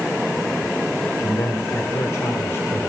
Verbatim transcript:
and then after a challenge,